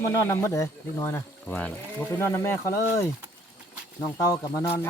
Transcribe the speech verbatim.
มานอนนำหมดเลยเล็กน้อยนะว่าบ่ไปนอนนำแม่เขาเลยน้องเต้ากับมานอน